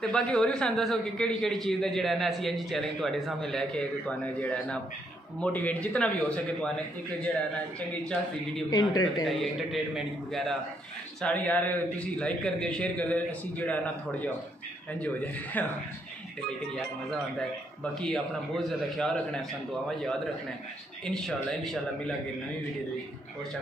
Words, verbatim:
तो बाकी होर भी सानूं दसो कि केड़ी केड़ी चीज़ का जिहड़ा ना असीं अज चैलेंज तुहाडे सामने लैके आए तो तुहानूं जिहड़ा ना मोटिवेट जितना भी हो सके तुहानूं एक जिहड़ा ना चंगी चाहती वीडियो बनाई एंटरटेनमेंट वगैरह सारी यार तुसीं लाइक कर दिओ शेयर कर दिओ असीं जिहड़ा ना थोड़ा जिहा इंज हो जाए तो लेकिन यार मज़ा आता है। बाकी अपना बहुत ज़्यादा ख्याल रखना है, सन दुआवां याद रखना है। इंशाल्लाह इंशाल्लाह मिलांगे नवी वीडियो।